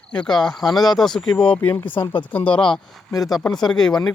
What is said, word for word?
ఈ యొక్క అన్నదాత సుఖీభవ పిఎం కిసాన్ పథకం ద్వారా మీరు తప్పనిసరిగా ఇవన్నీ